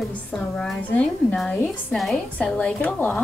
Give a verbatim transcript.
Pretty slow rising. Nice, nice. I like it a lot.